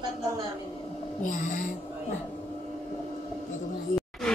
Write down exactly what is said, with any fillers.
Cut lang namin yan. Yan. Ah. Teka mo na.